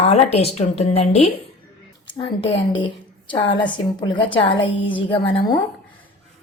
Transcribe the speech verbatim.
చాలా టేస్ట్ ఉంటుందండి. అంతే అండి, చాలా సింపుల్గా చాలా ఈజీగా మనము